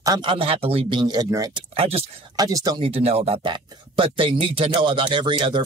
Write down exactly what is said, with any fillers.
I'm, I'm happily being ignorant. I just, I just don't need to know about that. But they need to know about every other